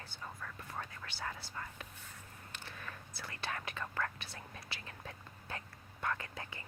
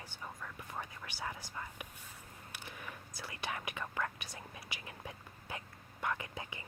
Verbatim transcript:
over before they were satisfied. Silly time to go practicing pinching and pit, pick, pocket picking.